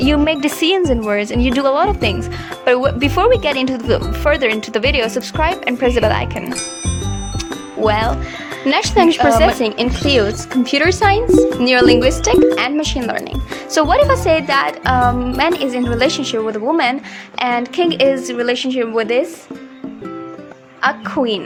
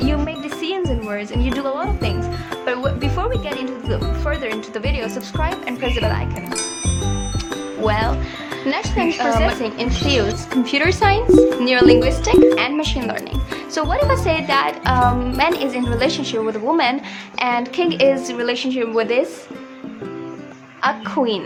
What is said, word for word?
you make the scenes in words, and you do a lot of things. But w before we get into the further into the video, subscribe and press the bell icon. Well, natural language processing um, includes computer science, neurolinguistics, and machine learning. So what if I say that um, man is in relationship with a woman and king is in relationship with this a queen?